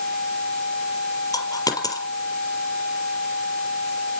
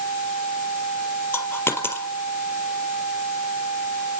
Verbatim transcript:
(no speech)